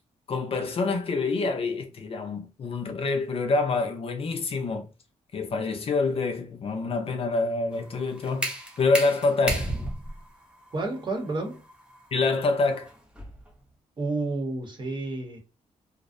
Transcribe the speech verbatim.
con personas que veía, ve- este era un, un re programa buenísimo, que falleció el de, una pena la, la historia del chabón, pero el Art Attack, ¿Cuál? ¿Cuál? Perdón. el Art Attack, Uh, sí.